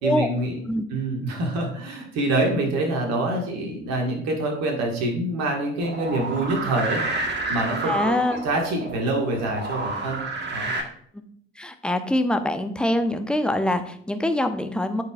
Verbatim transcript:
Thì Ồ! mình nghĩ Ừm. ừm, thì đấy, mình thấy là đó chỉ là những cái thói quen tài chính mang đến cái cái niềm vui nhất thời ấy, mà nó không có À. cái giá trị về lâu về dài cho bản thân, đó. Ừm. À, khi mà bạn theo những cái, gọi là, những cái dòng điện thoại mới